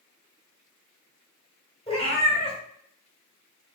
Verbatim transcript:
(no speech)